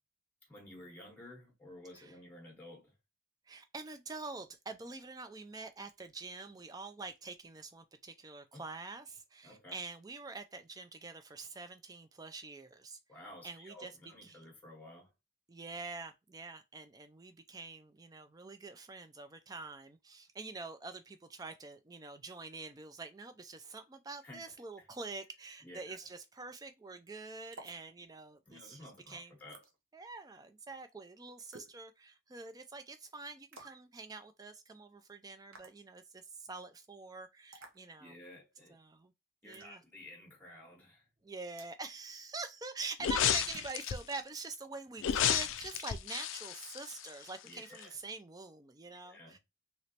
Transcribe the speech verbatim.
When you were younger, or was it when you were an adult? An adult, uh, believe it or not, we met at the gym. We all like taking this one particular class, Okay. and we were at that gym together for seventeen plus years, Wow, so and we y'all have just known each became other for a while. Yeah, yeah, and and we became, you know, really good friends over time, and, you know, other people tried to, you know, join in, but it was like, "Nope, it's just something about this little clique Yeah, that is just perfect, we're good," and, you know, yeah, this there's just nothing wrong with became that. Yeah, exactly, a little sisterhood. It's like, "It's fine, you can come hang out with us, come over for dinner, but, you know, it's just solid four," you know, Yeah, eh, so, you're yeah. not the in crowd. Yeah. And not to make anybody feel bad, but it's just the way we click, just like natural sisters, like we came from the Yeah, same womb, you know? yeah.